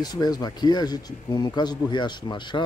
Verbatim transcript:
Isso mesmo, aqui a gente, no caso do Riacho do Machado,